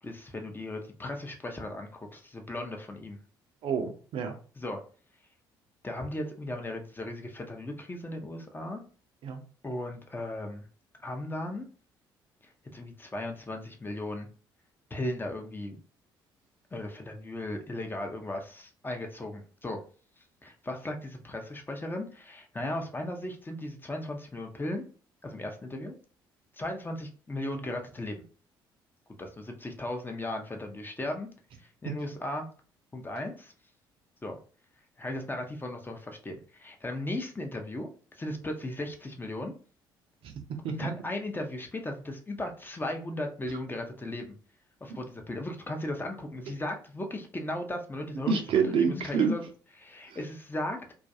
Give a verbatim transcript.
ist, wenn du dir die Pressesprecherin anguckst, diese Blonde von ihm. Oh, ja. So. Da haben die jetzt, die haben ja diese riesige Fentanyl-Krise in den U S A. Ja. Und ähm, haben dann jetzt irgendwie zweiundzwanzig Millionen Pillen da irgendwie äh, Fentanyl, illegal irgendwas eingezogen. So. Was sagt diese Pressesprecherin? Naja, aus meiner Sicht sind diese zweiundzwanzig Millionen Pillen, also im ersten Interview, zweiundzwanzig Millionen gerettete Leben. Gut, dass nur siebzigtausend im Jahr an Fentanyl sterben in den U S A. Punkt eins. So. Da kann ich das Narrativ auch noch so verstehen. Dann im nächsten Interview sind es plötzlich sechzig Millionen. Und dann ein Interview später sind es über zweihundert Millionen gerettete Leben aufgrund dieser Bilder. Wirklich, du kannst dir das angucken. Sie sagt wirklich genau das. Man hört diese, ich kenne den Clip. Es sagt